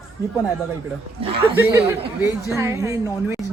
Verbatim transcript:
ही पण आहे बघा इकडं. हे व्हेज हे नॉनव्हेज